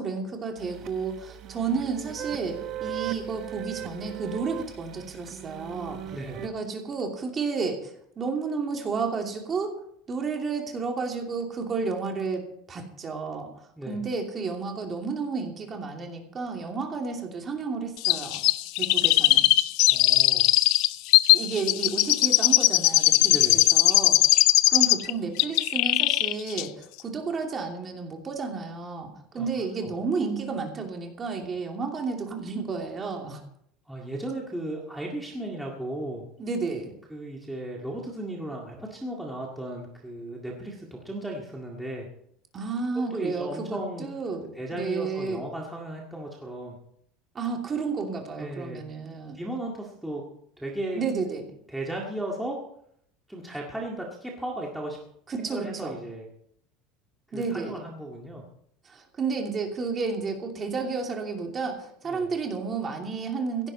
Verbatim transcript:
랭크가 되고 저는 사실 이거 보기 전에 그 노래부터 먼저 들었어요. 네. 그래가지고 그게 너무너무 좋아가지고 노래를 들어가지고 그걸 영화를 봤죠. 네. 근데 그 영화가 너무너무 인기가 많으니까 영화관에서도 상영을 했어요. 미국에서는. 오. 이게 이 오티티에서 한 거잖아요. 넷플릭스에서. 네네. 그럼 보통 넷플릭스는 사실 구독을 하지 않으면 못 보잖아요. 근데 아, 이게 그렇죠. 너무 인기가 많다 보니까 이게 영화관에도 걸린 거예요. 아, 예전에 그 아이리시맨이라고 네네. 그 이제 로버트 드니로랑 알파치노가 나왔던 그 넷플릭스 독점작이 있었는데 아, 그것도 이제 그래요. 엄청 그것도 대작이어서 네. 영화관 상영했던 것처럼 아, 그런 건가 봐요. 네, 그러면은 디몬 헌터스도 되게 네네네. 대작이어서 좀 잘 팔린다, 티켓 파워가 있다고 그쵸, 생각을 해서 그쵸. 이제 그 네네. 상영을 한 거군요. 근데 이제 그게 이제 꼭 대작이어서라기보다 사람들이 네. 너무 많이 하는데